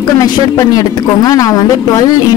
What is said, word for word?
Measure பண்ணி எடுத்துக்கோங்க. நான் வந்து டுவெல்